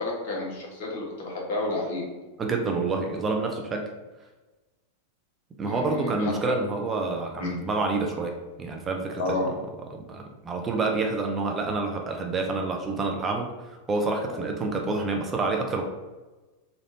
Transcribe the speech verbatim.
بالك كان من الشخصيات اللي كنت باحبها والعقيد. آه جدًا والله، ظلم نفسه بشكل. ما هو برضه كان إمم، المشكلة إن هو كان دماغه عنيدة شوية، يعني فاهم فكرة إنه آه، ب على طول بقى بيحزق إن هو لأ أنا اللي هابقى الهداف، أنا اللي هاشوط، أنا اللي هاعمل. هو صراحة كانت خناقتهم كانت واضح إن هي مأثّرة عليه أكتر